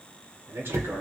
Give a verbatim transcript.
An extra card.